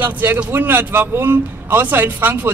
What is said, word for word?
Ich habe sehr gewundert, warum außer in Frankfurt